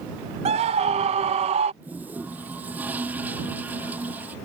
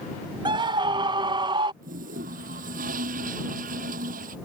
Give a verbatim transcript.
(no speech)